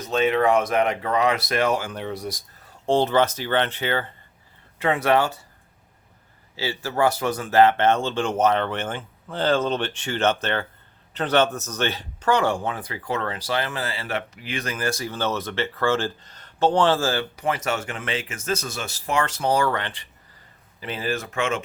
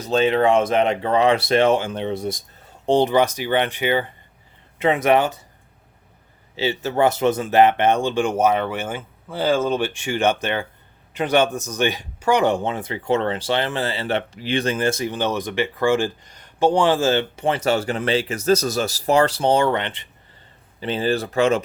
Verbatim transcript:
Later, I was at a garage sale and there was this old rusty wrench here. Turns out, it the rust wasn't that bad. A little bit of wire wheeling, a little bit chewed up there. Turns out this is a Proto one and three quarter inch, so I'm going to end up using this even though it was a bit corroded. But one of the points I was going to make is this is a far smaller wrench. I mean, it is a Proto